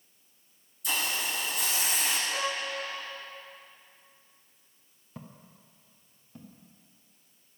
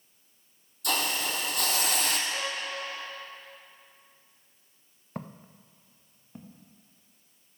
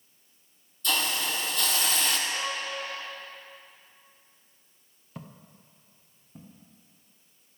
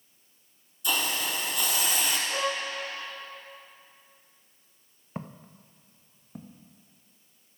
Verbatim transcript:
(no speech)